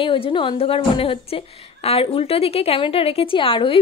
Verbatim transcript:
ওই জন্য অন্ধকার মনে হচ্ছে। আর উল্টো দিকে ক্যামেরাটা রেখেছি আরোই